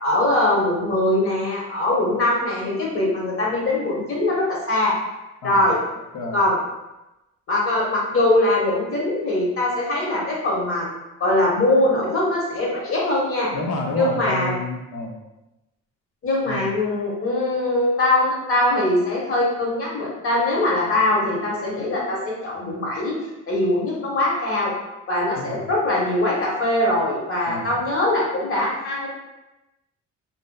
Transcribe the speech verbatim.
ở, ờ, quận mười nè, ở quận năm nè, thì cái việc mà người ta đi đến quận chín nó rất là xa. À, Rồi, rồi. còn mặc, ờ, mặc dù là quận chín thì ta sẽ thấy là cái phần mà, gọi là, mua nội thất nó sẽ rẻ hơn nha, Đúng rồi, đúng rồi, nhưng mà ừm, ờ. nhưng mà, Ừm. ừm, ừm, tao n tao thì sẽ hơi cân nhắc v tao nếu mà là tao thì tao sẽ nghĩ là tao sẽ chọn quận bảy, tại vì quận nhất nó quá cao và nó Đúng sẽ rồi. rất là nhiều quán cà phê rồi. Và tao Ừm. nhớ là cũng đã hai